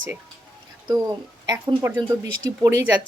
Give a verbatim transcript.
তো এখন পর্যন্ত বৃষ্টি পড়েই যাচ্ছে।